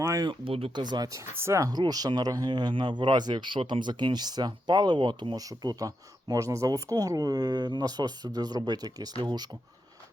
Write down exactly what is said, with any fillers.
маю, буду казати. Це груша на, на в разі, якщо там закінчиться паливо, тому що тут можна заводську насос сюди зробити, якусь лягушку.